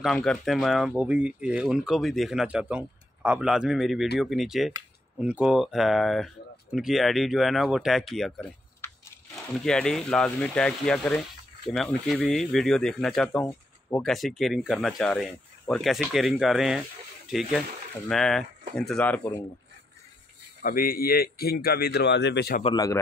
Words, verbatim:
काम करते हैं, मैं वो भी उनको भी देखना चाहता हूँ। आप लाजमी मेरी वीडियो के नीचे उनको आ, उनकी आईडी जो है ना वो टैग किया करें, उनकी आईडी लाजमी टैग किया करें कि मैं उनकी भी वीडियो देखना चाहता हूँ, वो कैसी केयरिंग करना चाह रहे हैं और कैसी केयरिंग कर रहे हैं। ठीक है, मैं इंतज़ार करूँगा। अभी ये किंग का भी दरवाज़े पे छापर लग रहा है।